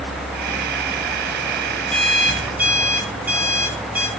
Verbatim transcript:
(no speech)